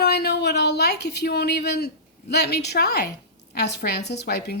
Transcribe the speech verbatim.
How do I know what I'll like if you won't even let me try? Asked Frances, wiping